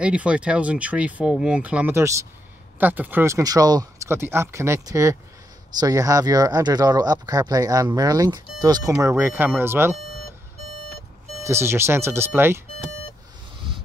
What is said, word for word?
eighty-five thousand three hundred forty-one kilometers. Adaptive cruise control. It's got the app connect here, so you have your Android Auto, Apple CarPlay and MirrorLink. It does come with a rear camera as well. This is your sensor display.